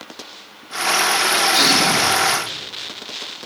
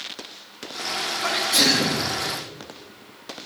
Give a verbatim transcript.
(no speech)